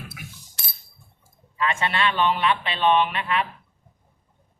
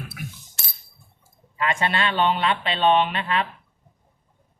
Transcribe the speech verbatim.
ภาชนะรองรับไปรองนะครับ